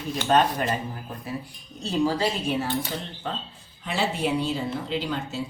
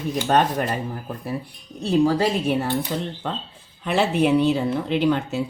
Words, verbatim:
ಹೀಗೆ ಭಾಗಗಳಾಗಿ ಮಾಡಿಕೊಡ್ತೇನೆ. ಇಲ್ಲಿ ಮೊದಲಿಗೆ ನಾನು ಸ್ವಲ್ಪ ಹಳದಿಯ ನೀರನ್ನು ರೆಡಿ ಮಾಡ್ತೇನೆ.